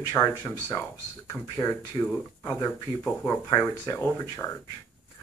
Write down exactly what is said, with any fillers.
charge themselves compared to other people who are pilots that overcharge.